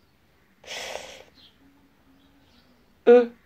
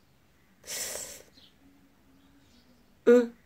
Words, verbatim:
Eux.